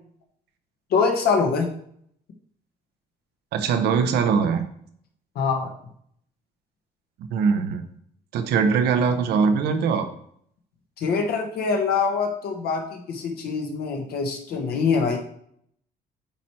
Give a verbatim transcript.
दो एक साल हो गए। अच्छा, दो एक साल हो गए। हाँ। हम्म। तो थिएटर के अलावा कुछ और भी करते हो आप? थिएटर के अलावा तो बाकी किसी चीज में इंटरेस्ट नहीं है भाई।